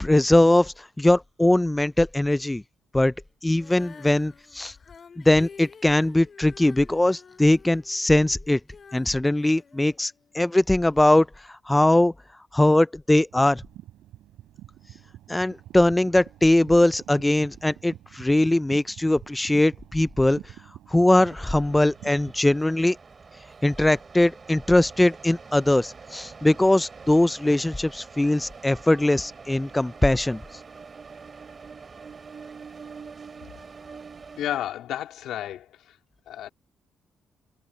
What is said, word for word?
preserves your own mental energy. But even when then it can be tricky because they can sense it and suddenly makes everything about how hurt they are and turning the tables again, and it really makes you appreciate people who are humble and genuinely interacted interested in others, because those relationships feels effortless in compassion. Yeah, that's right.